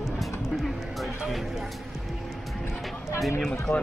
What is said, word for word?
Premium con